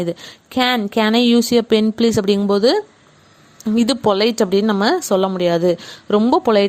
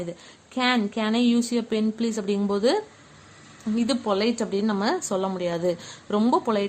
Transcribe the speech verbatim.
இது can can I use a pen please அப்படிங்கும்போது இது பொலைட் அப்படின்னு நம்ம சொல்ல முடியாது. ரொம்ப பொலைட்